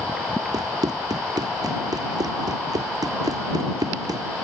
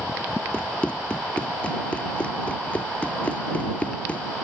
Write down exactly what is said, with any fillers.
(no speech)